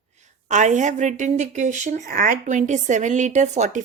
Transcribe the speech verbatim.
I have written the question at twenty-seven liter forty